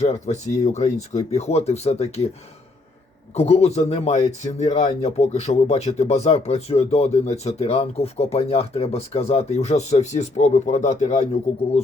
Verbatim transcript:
жертва цієї української піхоти. Все-таки кукурудза не має ціни рання, поки що ви бачите, базар працює до одинадцяти ранку в Копанях, треба сказати, і вже всі спроби продати ранню кукурудзу